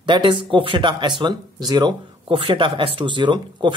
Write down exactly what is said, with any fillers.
That is coefficient of S one, zero, coefficient of S two, zero, coefficient